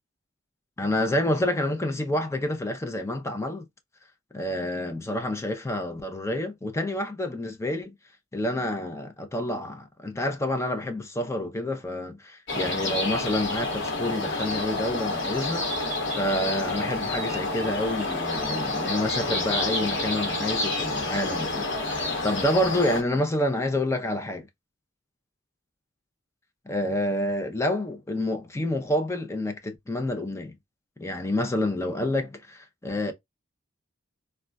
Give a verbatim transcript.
انا زي ما قلت لك انا ممكن اسيب واحده كده في الاخر زي ما انت عملت. آه، بصراحه انا شايفها ضروريه. وتاني واحده بالنسبه لي اللي انا اطلع، انت عارف طبعا انا بحب السفر وكده، ف يعني لو مثلا معايا باسبور يدخلني اي دوله انا عاوزها، فانا احب حاجه زي كده قوي، يعني ان انا اسافر بقى اي مكان انا عايزه في العالم وكده. طب ده برضو يعني انا مثلا عايز اقول لك على حاجه. آه، لو الم... في مقابل انك تتمنى الامنيه، يعني مثلا لو قال لك